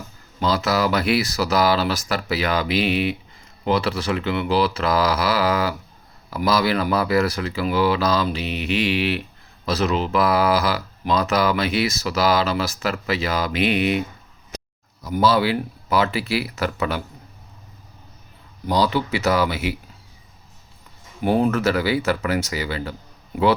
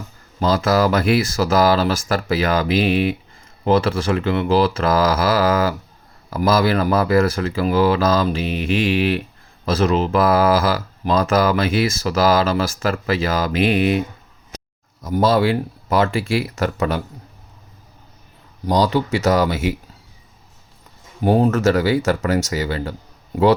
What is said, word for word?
மாதாமகி ஸ்வதா நமஸ்தர்ப்பயாமி. கோத்திரத்தை சொல்லிக்கோங்க. கோத்ராஹ. அம்மாவின் அம்மா பேரை சொல்லிக்கோங்க. நாம் நீஹி. வசுரூபாஹ. மாதாமகி ஸ்வதா நமஸ்தர்ப்பயாமி. அம்மாவின் பாட்டிக்கு தர்ப்பணம். மாது பிதாமகி. மூன்று தடவை தர்ப்பணம் செய்ய வேண்டும். கோ